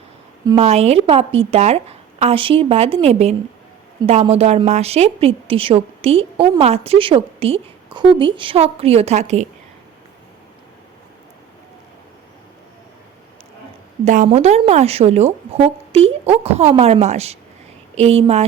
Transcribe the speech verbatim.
মায়ের বা পিতার আশীর্বাদ নেবেন। দামোদর মাসে পিতৃশক্তি ও মাতৃশক্তি খুবই সক্রিয় থাকে। দামোদর মাস হলো ভক্তি ও ক্ষমার মাস। এই মাস